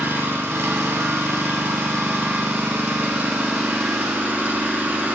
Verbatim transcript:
(no speech)